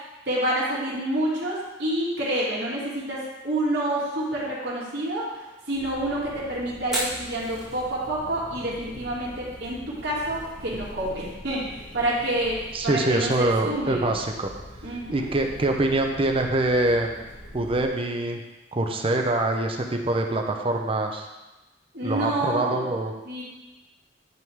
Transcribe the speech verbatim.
te van a salir muchos y créeme, no necesitas uno súper reconocido, sino uno que te permita ir estudiando poco a poco y definitivamente en tu caso que no copie. para que, sí, para sí, que eso es, es básico. Uh-huh. ¿Y qué, qué opinión tienes de Udemy, Coursera y ese tipo de plataformas? ¿Los no, has probado? Sí.